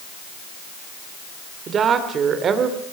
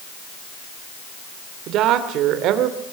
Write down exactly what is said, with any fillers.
the doctor ever